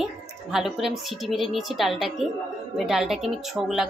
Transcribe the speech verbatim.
ভালো করে আমি সিটি মেরে নিয়েছি ডালটাকে। এবার ডালটাকে আমি ছক লাগা